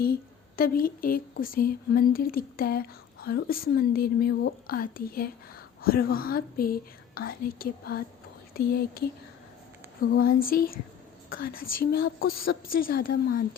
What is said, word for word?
तभी एक उसे मंदिर दिखता है और उस मंदिर में वो आती है और वहाँ पे आने के बाद बोलती है कि भगवान जी, कान्हा जी मैं आपको सबसे ज़्यादा मानती